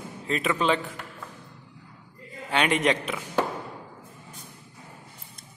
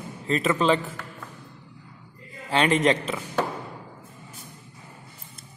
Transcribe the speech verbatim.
heater plug and injector.